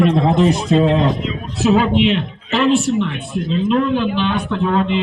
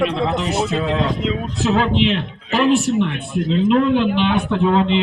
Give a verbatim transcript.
Нагадую, що сьогодні о вісімнадцятій нуль нуль на стадіоні